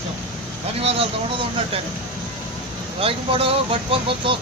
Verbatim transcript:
ధన్యవాదాలు. ఉండదు ఉన్నట్టే రాయకుంపాడు బట్కోలు